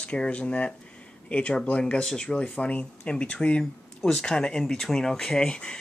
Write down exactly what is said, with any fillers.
scares and that. H R Blood and Guts just really funny. In Between was kind of in between okay.